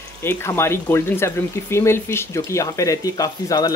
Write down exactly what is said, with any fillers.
एक हमारी गोल्डन सैब्रम की फीमेल फिश जो कि यहाँ पे रहती है, काफ़ी ज़्यादा